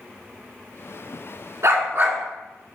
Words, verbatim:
(no speech)